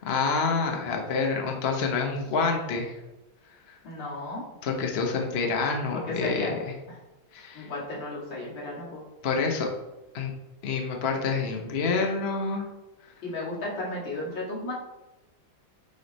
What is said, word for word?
Ah, a ver, entonces no es un guante, porque se usa en verano. porque sería, eh, un guante no lo usáis en verano, po. por eso. En- Y me parte de invierno. Y me gusta estar metido entre tus manos.